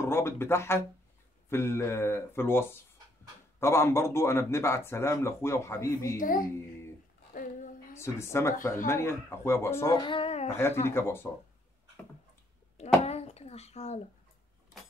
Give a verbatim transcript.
الرابط بتاعها في في الوصف. طبعا برضو انا بنبعت سلام لاخويا وحبيبي سيد السمك في المانيا، اخويا ابو عصام، تحياتي ليك يا ابو عصام.